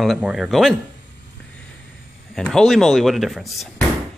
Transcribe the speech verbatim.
I'll let more air go in. And holy moly, what a difference.